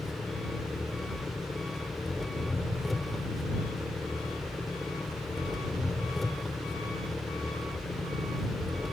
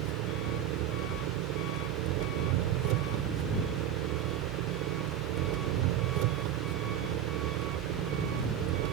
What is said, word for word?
(no speech)